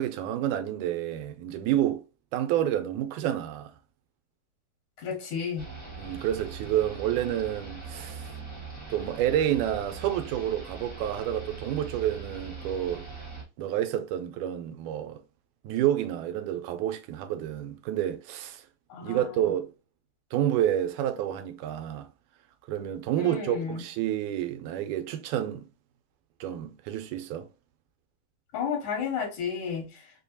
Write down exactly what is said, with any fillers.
그게 정한 건 아닌데 이제 미국 땅덩어리가 너무 크잖아. 그렇지. 음, 그래서 지금 원래는 또 뭐 엘에이나 서부 쪽으로 가볼까 하다가 또 동부 쪽에는 또 너가 있었던 그런 뭐 뉴욕이나 이런 데도 가보고 싶긴 하거든. 근데 네가 아, 또 동부에 살았다고 하니까 그러면 동부 쪽 음. 혹시 나에게 추천 좀 해줄 수 있어? 어, 당연하지.